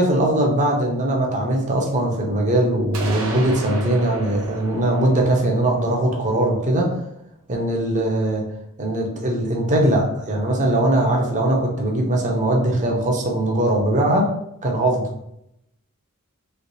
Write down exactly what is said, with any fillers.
شايف الأفضل بعد إن أنا ما اتعاملت أصلا في المجال ولمدة سنتين، يعني إن أنا مدة كافية إن أنا أقدر آخد قرار وكده، إن ال إن الت- الإنتاج لأ. يعني مثلا لو أنا عارف، لو أنا كنت بجيب مثلا مواد خام خاصة بالنجارة وببيعها كان أفضل.